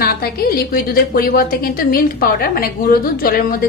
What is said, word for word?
না থাকে লিকুইড দুধের পরিবর্তে কিন্তু মিল্ক পাউডার মানে গুঁড়ো দুধ জলের মধ্যে